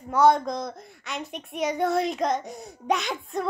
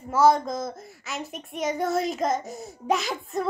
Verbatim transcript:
small girl. I'm six years old girl. That's